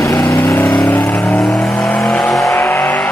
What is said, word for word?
(no speech)